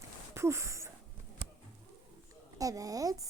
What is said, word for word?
Puf. Evet.